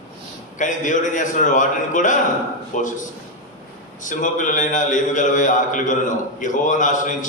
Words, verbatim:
కానీ దేవుడు ఏం చేస్తున్నాడు? వాటిని కూడా పోషిస్తున్నాడు. సింహ పిల్లలైనా లేమి గలవే ఆకలి కొనను, యెహోవాను ఆశ్రయించి